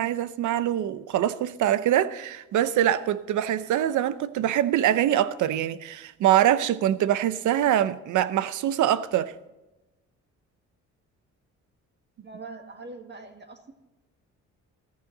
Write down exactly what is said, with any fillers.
عايزة أسمع له وخلاص خلصت على كده. بس لأ، كنت باحسّها زمان كنت باحب الأغاني أكتر يعني، ما أعرفش كنت باحسّها م محسوسة أكتر. ما هو هاقول لك بقى إن أصلًا